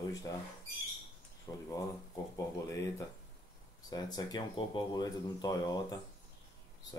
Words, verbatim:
Hoje, tá? Show de bola. Corpo borboleta. Certo? Isso aqui é um corpo borboleta de um Toyota.